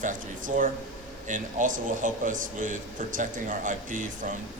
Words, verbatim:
factory floor, and also will help us with protecting our I P from